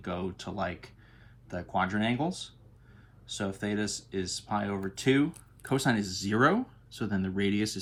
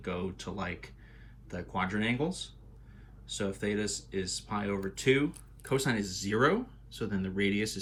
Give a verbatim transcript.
go to like the quadrant angles. So if theta is pi over two, cosine is zero, so then the radius is